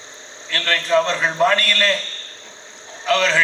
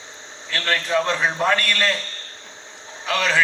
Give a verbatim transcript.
இன்றைக்கு அவர்கள் பாணியிலே அவர்கள்